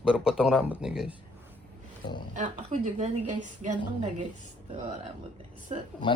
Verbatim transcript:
Baru potong rambut nih guys. Tuh. Aku juga nih guys, ganteng gak guys? Tuh rambutnya.